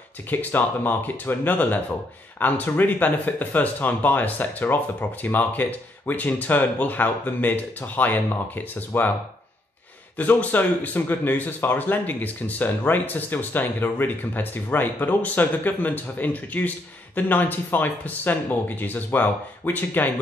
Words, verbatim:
to kickstart the market to another level and to really benefit the first-time buyer sector of the property market, which in turn will help the mid to high-end markets as well. There's also some good news as far as lending is concerned. Rates are still staying at a really competitive rate, but also the government have introduced the ninety-five percent mortgages as well, which again